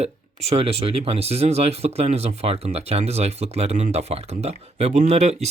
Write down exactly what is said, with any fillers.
Şöyle söyleyeyim, hani sizin zayıflıklarınızın farkında, kendi zayıflıklarının da farkında ve bunları